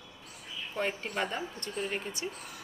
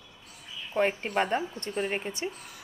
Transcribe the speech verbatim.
কয়েকটি বাদাম কুচি করে রেখেছি।